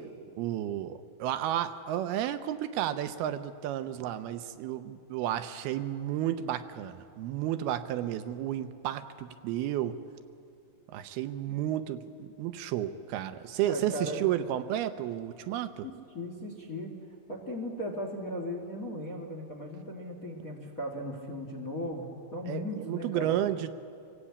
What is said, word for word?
O, a, a, é complicada a história do Thanos lá, mas eu, eu achei muito bacana. Muito bacana mesmo. O impacto que deu. Eu achei muito, muito show, cara. Você assistiu cara, ele completo, o Ultimato? Assisti, assisti. Só que tem muito detalhe assim, às vezes eu não lembro, mas a gente também não tem tempo de ficar vendo o filme de novo. Então, é muito grande.